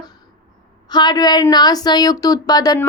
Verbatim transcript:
હાર્ડવેરના સંયુક્ત ઉત્પાદનમાં